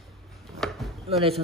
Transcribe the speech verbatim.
lo de